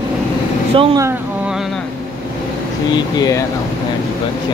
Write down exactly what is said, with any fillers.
松啊，哦那十一点，然后看几分。